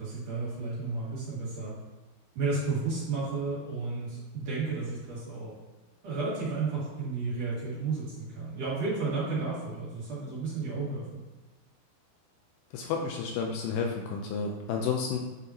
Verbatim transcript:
dass ich da vielleicht noch mal 'n bisschen besser mir das bewusst mache und denke, dass ich das auch relativ einfach in die Realität umsetzen kann. Ja, auf jeden Fall danke dafür. Also, das hat mir so 'n bisschen die Augen geöffnet. Das freut mich, dass ich da 'n bisschen helfen konnte. Ansonsten